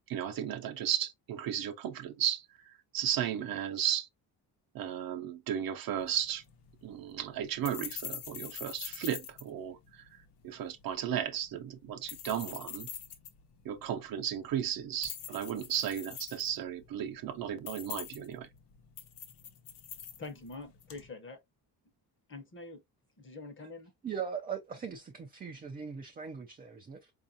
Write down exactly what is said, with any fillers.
you know, I think that that just increases your confidence. It's the same as um, doing your first um, H M O refurb or your first flip or your first buy-to-let. Once you've done one, your confidence increases. But I wouldn't say that's necessarily a belief, not, not, in, not in my view anyway. Thank you, Mark. Appreciate that. Anthony, did you want to come in? Yeah, I, I think it's the confusion of the English language there, isn't it?